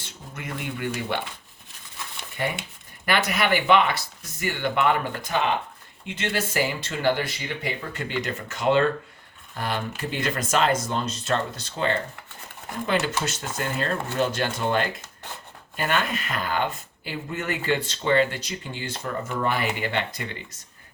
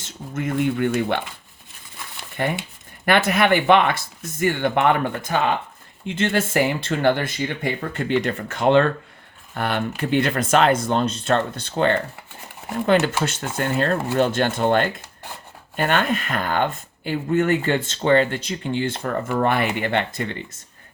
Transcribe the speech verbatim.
really, really well. Okay? Now to have a box, this is either the bottom or the top, you do the same to another sheet of paper. Could be a different color, um, could be a different size as long as you start with a square. I'm going to push this in here real gentle like, and I have a really good square that you can use for a variety of activities.